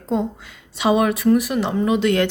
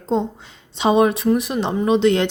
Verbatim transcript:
사월 중순 업로드 예정